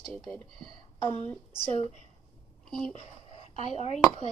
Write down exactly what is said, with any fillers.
stupid. Um, so you, I already put